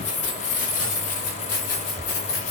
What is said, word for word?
(no speech)